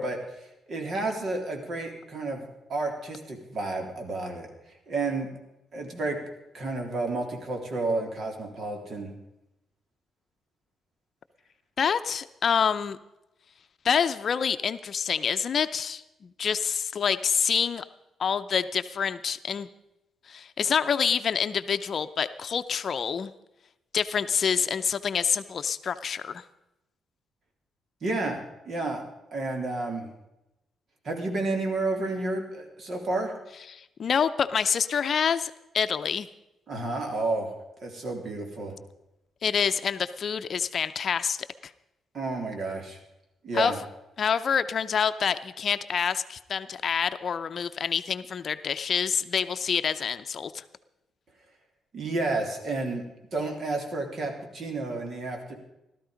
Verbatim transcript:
but it has a, a great kind of artistic vibe about it. And it's very kind of uh, multicultural and cosmopolitan. That, um, that is really interesting, isn't it? Just like seeing all the different, and it's not really even individual, but cultural differences in something as simple as structure. Yeah, yeah. And um, have you been anywhere over in Europe so far? No, but my sister has. Italy. Uh-huh. Oh, that's so beautiful. It is, and the food is fantastic. Oh my gosh. Yeah. However, however, it turns out that you can't ask them to add or remove anything from their dishes. They will see it as an insult. Yes, and don't ask for a cappuccino in the after